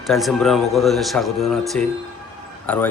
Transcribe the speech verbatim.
Tiles এম্পোরিয়ামের পক্ষ থেকে স্বাগত জানাচ্ছি। আর